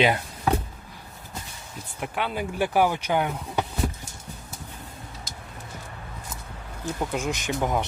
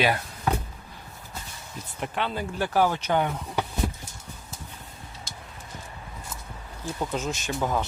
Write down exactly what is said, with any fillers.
Є підстаканник для кави, чаю. І покажу ще багажник.